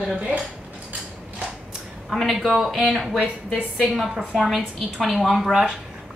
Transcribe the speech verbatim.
A little bit. I'm gonna go in with this Sigma Performance E twenty-one brush.